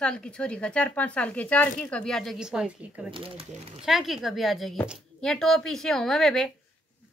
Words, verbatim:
साल की छोरी का, चार पाँच साल के चार की कभी आ जाएगी, पाँच की कभी छह की कभी आ जाएगी। यहाँ टॉप इसे हो बेबे